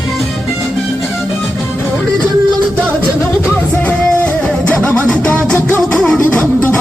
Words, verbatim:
జనమంతా జనం కోసమే జనమంతా జగం కూడి బంధు